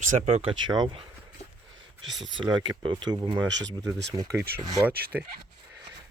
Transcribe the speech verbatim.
Все прокачав. Зараз оцеляки протрубу, має щось буде десь мокрити, щоб бачити.